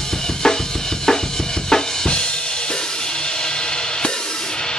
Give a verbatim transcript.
(no speech)